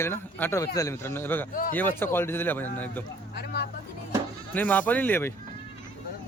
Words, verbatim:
ना अठरा बच्चे झाले मित्रांनो. हे बघा हे वस्तू क्वालिटी दिली आपण एकदम. नाही मापा लिहिली आहे भाई.